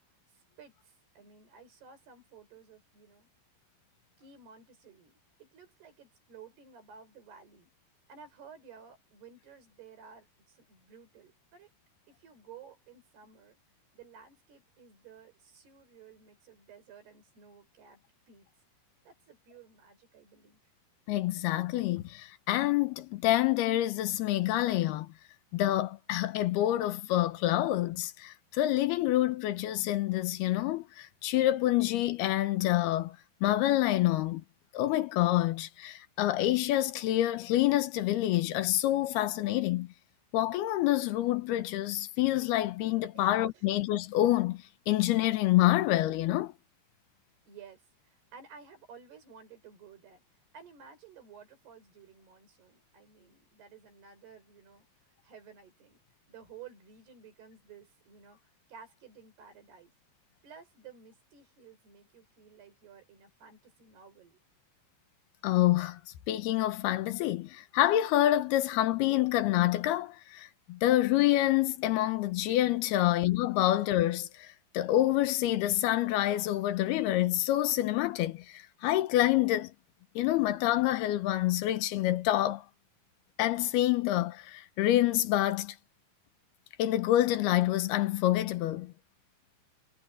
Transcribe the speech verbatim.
Spitz. I mean, I saw some photos of, you know, Key Montessori. It looks like it's floating above the valley. And I've heard your winters there are s- brutal. But it, if you go in summer, the landscape is the surreal mix of desert and snow capped peaks. That's the pure magic, I believe. Exactly. And then there is this Meghalaya, the abode of uh, clouds. The living root bridges in this, you know, Cherrapunji and uh, Mavel. Oh my God. Uh, Asia's clear, cleanest village are so fascinating. Walking on those root bridges feels like being the part of nature's own engineering marvel, you know? Yes, and I have always wanted to go there. And imagine the waterfalls during monsoon. I mean, that is another, you know, heaven, I think. The whole region becomes this, you know, cascading paradise. Plus, the misty hills make you feel like you're in a fantasy novel. Oh, speaking of fantasy, have you heard of this Hampi in Karnataka? The ruins among the giant, uh, you know, boulders, the oversee the sunrise over the river. It's so cinematic. I climbed the, you know, Matanga Hill once, reaching the top and seeing the ruins bathed in the golden light was unforgettable.